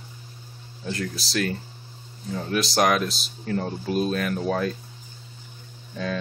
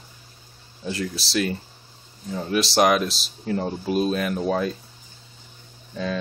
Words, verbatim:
as you can see, you know, this side is, you know, the blue and the white, and